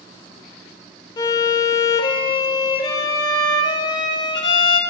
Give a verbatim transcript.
(no speech)